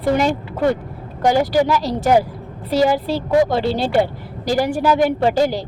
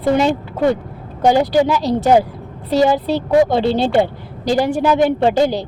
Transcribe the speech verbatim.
સુણે ખુદ ક્લસ્ટરના in charge CRC coordinator Niranjanaben પટેલે